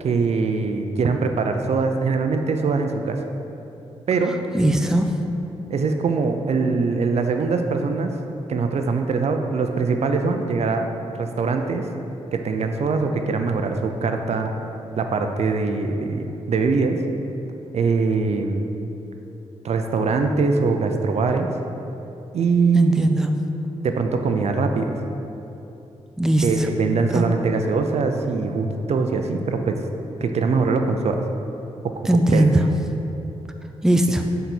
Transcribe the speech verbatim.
que quieran preparar sodas, generalmente sodas en su casa. Pero Listo. ese es como el, el- las segundas personas que nosotros estamos interesados. Los principales son llegar a restaurantes que tengan sodas o que quieran mejorar su carta, la parte de, de- de bebidas. Eh, restaurantes o gastrobares y Entiendo. de pronto comidas rápidas que Listo. vendan solamente Ok, gaseosas y juguitos y así, pero pues que quieran mejorarlo con sodas o cócteles. entiendo. Listo.